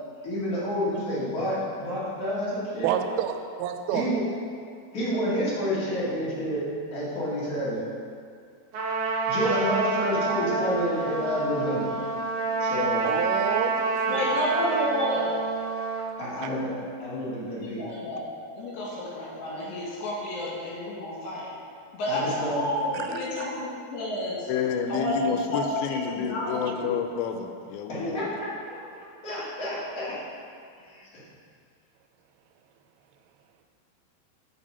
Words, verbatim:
even the old say, Bart, Bart Starr, some shit. Bart Starr, Bart Starr. He, he won his first championship at twenty-seven. Jordan won his first twenty-seven in November. So, I, I don't know. I don't know if it's gonna be. Let me go for the Grandfather. He is Scorpio and we on fire. But I'm so because yeah, maybe you gonna switch teams to be a George Love brother. Yeah, we know.